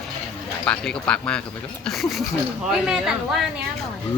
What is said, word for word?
ปากเล็กก็ปากมากครับไม่รู้พี่แม่แต่ว่าอันนี้อร่อย